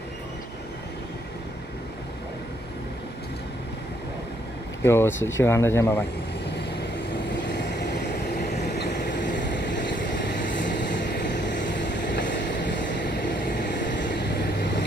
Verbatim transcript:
又是休养的见，拜拜。